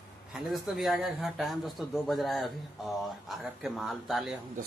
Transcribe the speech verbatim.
Finally दोस्तों भी आ गया घर। टाइम दोस्तों दो बज रहा है अभी और आग के माल उतार लिया हूँ।